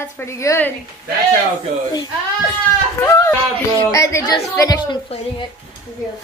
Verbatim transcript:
That's pretty good. That's how it goes. And they just finished inflating it.